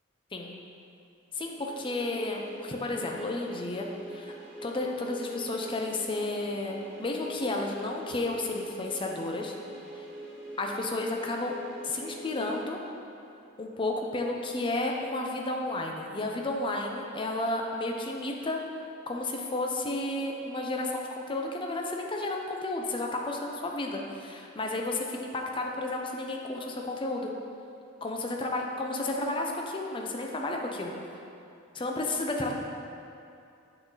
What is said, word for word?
Sim. Sim, porque, porque, por exemplo, hoje em dia, toda, todas as pessoas querem ser, mesmo que elas não queiram ser influenciadoras, as pessoas acabam se inspirando um pouco pelo que é uma vida online. E a vida online, ela meio que imita como se fosse uma geração de conteúdo que na verdade você nem está gerando conteúdo, você já está postando sua vida. Mas aí você fica impactado, por exemplo, se ninguém curte o seu conteúdo. Como se você trabalha, como se você trabalhasse com aquilo, mas você nem trabalha com aquilo. Você não precisa daquela.